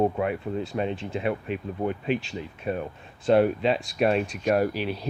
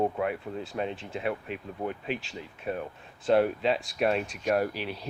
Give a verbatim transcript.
More grateful that it's managing to help people avoid peach leaf curl. So that's going to go in here.